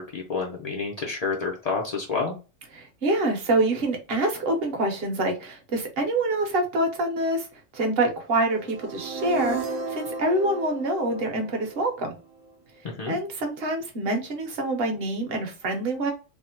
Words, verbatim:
people in the meeting to share their thoughts as well? Yeah, so you can ask open questions like, does anyone else have thoughts on this? To invite quieter people to share, since everyone will know their input is welcome. Hmm. And sometimes mentioning someone by name in a friendly way